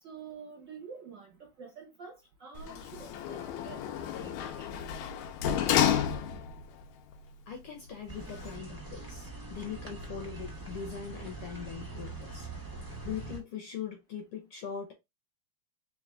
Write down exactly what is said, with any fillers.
So, do you want to present first, or should we get started? I can start with the prime topics. Then you can follow with design and timeline progress. Do you think we should keep it short